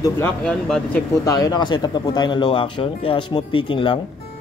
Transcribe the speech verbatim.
Black, yan, body check po tayo. Nakaset up na po tayo ng low action. Kaya smooth picking lang.